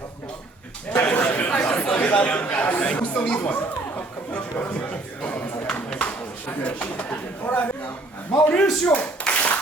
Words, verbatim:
Who still needs one? Mauricio!